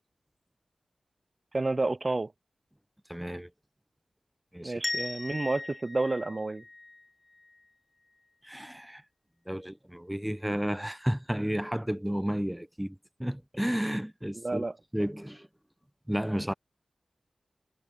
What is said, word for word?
كندا اوتاوا. تمام. ماشي. ماشي. آه، مين مؤسس الدولة الأموية؟ الدولة الأموية هي حد ابن أمية أكيد. بس لا مش لا. فاكر. لا مش عارف.